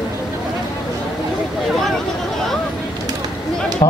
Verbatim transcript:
好。